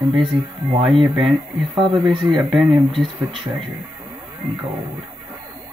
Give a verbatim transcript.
And basically, why he abandoned, his father basically abandoned him just for treasure and gold.